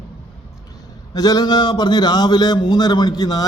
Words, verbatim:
എന്നുവെച്ചാൽ പറഞ്ഞ് രാവിലെ മൂന്നര മണിക്ക് നാല്